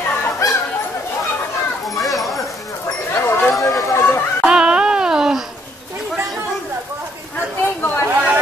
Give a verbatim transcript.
我没有二十，来，我跟这个大哥。啊！